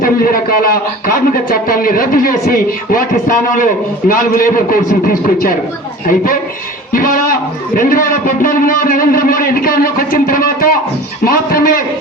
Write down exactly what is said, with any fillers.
తొమ్మిది రకాల కార్మిక చట్టాన్ని రద్దు చేసి వాటి స్థానంలో నాలుగు లేబర్ కోడ్స్ తీసుకొచ్చారు. అయితే ఇవాళ రెండు వేల పద్నాలుగులో నరేంద్ర మోడీ అధికారంలోకి వచ్చిన తర్వాత మాత్రమే